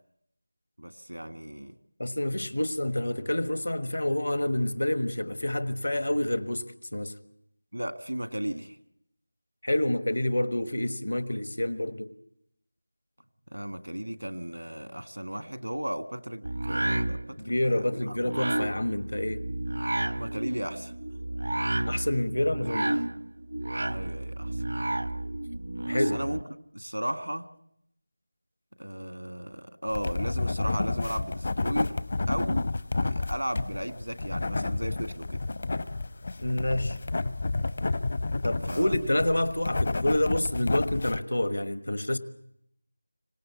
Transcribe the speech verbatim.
بس يعني. اصل مفيش، بص انت لو هتتكلم في نص ملعب دفاعي، وهو انا بالنسبه لي مش هيبقى في حد دفاعي قوي غير بوسكيتس مثلا. لا، في مكاليلي. حلو مكاليلي برضو، وفي إس مايكل اسيان برضو. آه مكاليلي كان آه، احسن واحد هو او باتريك آه، باتريك فيرا، فيرا باتريك فيرا بصراحة. تحفه يا عم، انت ايه؟ مكاليلي احسن. احسن من فيرا ما اظنش. ايوه ايوه احسن. بس انا حلو. ممكن الصراحة اه آه، لازم الصراحة لازم العب بتريزيجيه، او العب بلعيب ذكي يعني مثلا زي فيرتو كده. ماشي. طب قول الثلاثه بقى بتوعك في كل ده. بص دلوقتي انت محتار يعني، انت مش راسم